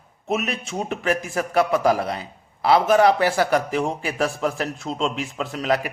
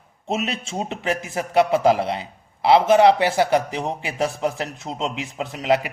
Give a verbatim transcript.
कुल छूट प्रतिशत का पता लगाएं। अगर आप ऐसा करते हो कि दस परसेंट छूट और बीस परसेंट मिला के